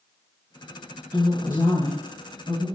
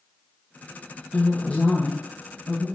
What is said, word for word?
Mhm, o zaman mhm.